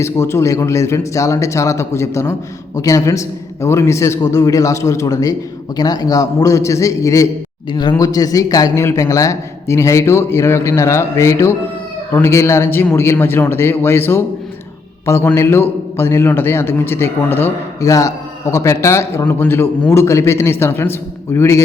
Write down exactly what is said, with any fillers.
తీసుకోవచ్చు, లేకుండా లేదు ఫ్రెండ్స్. చాలా అంటే చాలా తక్కువ చెప్తాను, ఓకేనా ఫ్రెండ్స్. ఎవరు మిస్ చేసుకోవద్దు, వీడియో లాస్ట్ వరకు చూడండి, ఓకేనా. ఇంకా మూడోది వచ్చేసి ఇదే, దీని రంగు వచ్చేసి కాగ్నివల్ పెంగళ. దీని హైటు ఇరవై ఒకటిన్నర, వెయిట్ రెండు కేజీలన్నర నుంచి మూడు కేజీల మధ్యలో ఉంటుంది. వయసు పదకొండు నెలలు పది నెలలు ఉంటుంది, అంతకుమించి ఎక్కువ ఉండదు. ఇక ఒక పెట్ట రెండు పుంజులు మూడు కలిపి అయితేనే ఇస్తాను ఫ్రెండ్స్. వీడియో